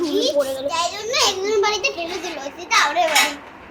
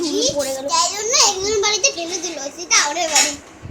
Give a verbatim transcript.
পড়ে গেল, তাই জন্য একজন বাড়িতে ফেলে দিল, সেটা আমাদের বাড়ি।